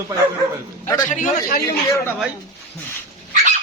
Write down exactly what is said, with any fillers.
ভাই